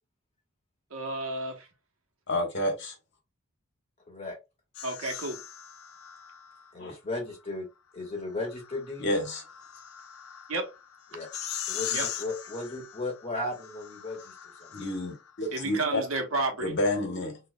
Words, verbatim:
Uh, all caps. Correct. Okay, cool. And it's registered. Is it a registered deed? Yes. Yep. Yeah. So what, yep. what, what, what, what, what happens when we register something? You, it becomes you, their property. Abandon it.